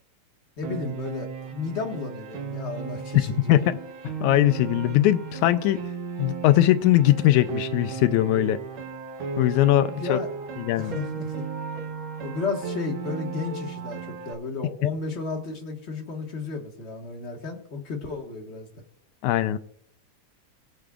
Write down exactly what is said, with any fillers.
Ne bileyim böyle midem bulanıyor benim ya onu ateşince. Aynı şekilde. Bir de sanki ateş ettiğimde gitmeyecekmiş gibi hissediyorum öyle. O yüzden o çok Ya iyi gelmiyor. o biraz şey böyle genç işi daha çok ya. Böyle on beş on altı yaşındaki çocuk onu çözüyor mesela onu oynarken. O kötü oluyor biraz da. Aynen.